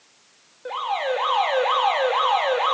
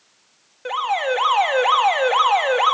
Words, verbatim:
(no speech)